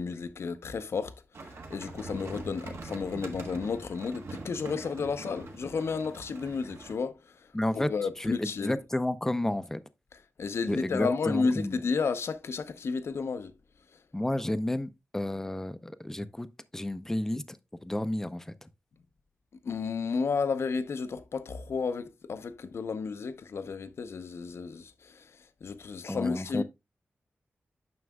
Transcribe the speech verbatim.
musique très forte et du coup ça me redonne, ça me remet dans un autre mood. Et dès que je ressors de la salle, je remets un autre type de musique, tu vois, Mais en pour euh, fait, tu plus es chill. exactement comme moi, en fait. Et j'ai Tu es littéralement une exactement comme musique moi. dédiée à chaque, chaque activité de ma vie. Moi, j'ai même, euh, j'écoute, j'ai une playlist pour dormir, en fait. Moi, la vérité, je dors pas trop avec, avec de la musique. La vérité, je, je, je- je trouve ça Ouais, me en fait, stimule.